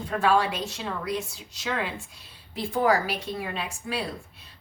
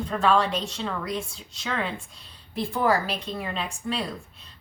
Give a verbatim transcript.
for validation or reassurance before making your next move.